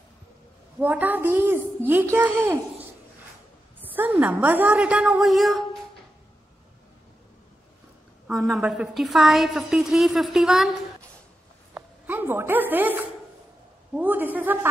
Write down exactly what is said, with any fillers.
What are these? ये क्या है? Some numbers are written over here. On number fifty-five, fifty-three, fifty-one. And what is this? Oh, this is a